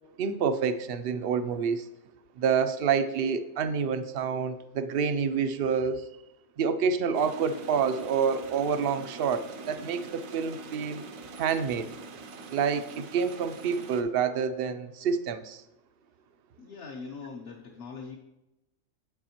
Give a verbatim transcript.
imperfections in old movies, the slightly uneven sound, the grainy visuals, the occasional awkward pause or overlong shots that makes the film feel handmade, like it came from people rather than systems. Yeah, you know, the technology